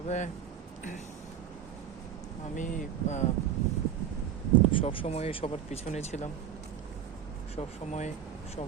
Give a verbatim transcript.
তবে আমি সবসময় সবার পিছনে ছিলাম, সবসময় সব